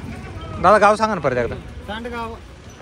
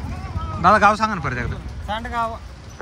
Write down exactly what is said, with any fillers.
दादा गाव सांगा ना परत एकदा. सांडगाव